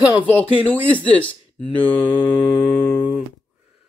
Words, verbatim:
kind of volcano is this? No.